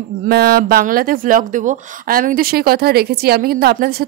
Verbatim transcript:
বাংলাতে ভ্লগ দেবো, আর আমি কিন্তু সেই কথা রেখেছি। আমি কিন্তু আপনাদের সাথে